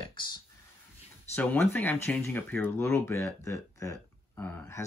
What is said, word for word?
So one thing I'm changing up here a little bit that, that uh, has